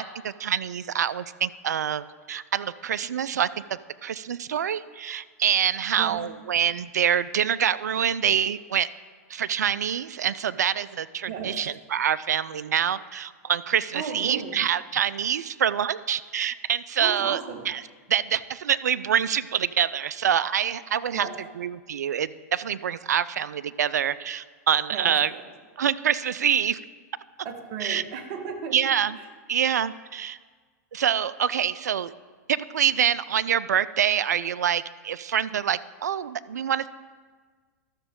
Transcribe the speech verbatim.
I think of Chinese, I always think of I love Christmas, so I think of The Christmas Story and how Yes. when their dinner got ruined, they went for Chinese, and so that is a tradition Yes. for our family now on Christmas Oh, Eve to really? have Chinese for lunch, and That's so, awesome. yes, that definitely brings people together, so I I would have to Yes. agree with you, it definitely brings our family together on, Yes. uh, on Christmas Eve. That's great. Yeah, yeah. So, okay, so typically then on your birthday, are you like if friends are like, "Oh, we wanna"